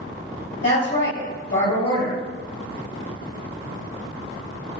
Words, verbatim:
That's right, Barbara Warder.